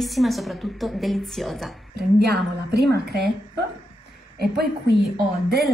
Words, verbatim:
e soprattutto deliziosa. Prendiamo la prima crepe e poi qui ho della